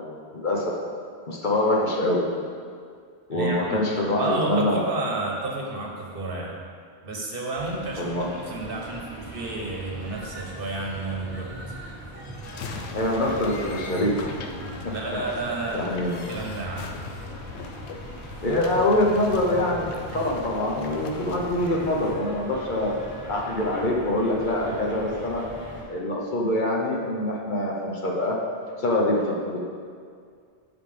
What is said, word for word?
للأسف مستواه وحش قوي، وما ليه؟ كانش في الوقت اه اللي أنا. بصراحة اتفق معاك في الكورة يعني. بس هو ممتع شوية والله الموسم ده عشان في فيه منافسة شوية عن الموسم اللي فات. هي منافسة مش غريبة. لا لا لا يعني الكلام ده يا عم. هي وجهة نظر يعني، طبعا طبعا كل واحد له وجهة نظر، ما اقدرش احجر عليك واقول لك لا كذا، بس انا اللي اقصده يعني ان احنا في مسابقة مسابقة دي بتنطلق.